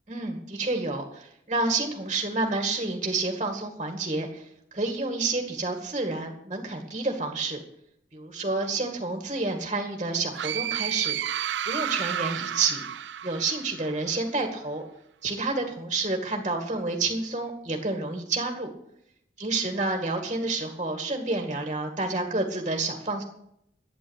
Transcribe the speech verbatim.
嗯，的确有，让新同事慢慢适应这些放松环节，可以用一些比较自然、门槛低的方式，比如说先从自愿参与的小活动开始，不用全员一起，有兴趣的人先带头，其他的同事看到氛围轻松，也更容易加入。平时呢，聊天的时候顺便聊聊大家各自的小放